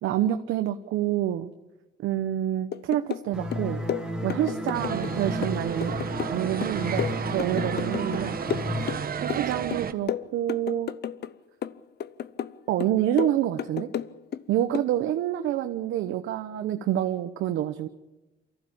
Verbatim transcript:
나 암벽도 해 봤고 음 필라테스도 해 봤고 뭐 헬스장을 제일 많이 다니긴 했는데 되게 오래 다녔는데 헬스장도 그렇고 어 근데 이 정도 한 것 같은데? 요가도 옛날에 해 봤는데 요가는 금방 그만둬 가지고.